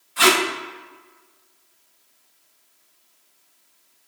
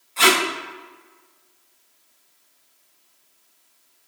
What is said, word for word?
(no speech)